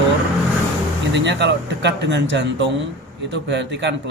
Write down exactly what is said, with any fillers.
Intinya kalau dekat dengan jantung itu berarti kan